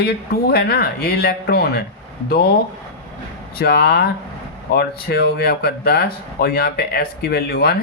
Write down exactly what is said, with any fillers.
ये टू है ना, ये इलेक्ट्रॉन है, दो चार और छः हो गया आपका दस, और यहाँ पे s की वैल्यू वन है।